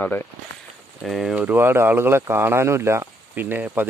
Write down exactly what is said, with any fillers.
അവിടെ ഒരുപാട് ആളുകളെ കാണാനുമില്ല. പിന്നെ പതി